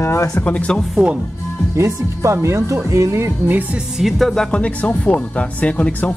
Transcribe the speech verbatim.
essa conexão fono. Esse equipamento ele necessita da conexão fono, tá? Sem a conexão